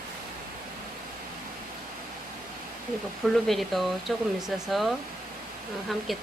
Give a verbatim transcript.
그리고 블루베리도 조금 있어서 함께